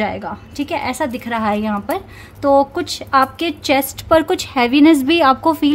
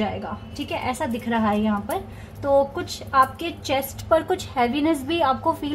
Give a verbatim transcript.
जाएगा। ठीक है, ऐसा दिख रहा है यहाँ पर। तो कुछ आपके चेस्ट पर कुछ हैवीनेस भी आपको फील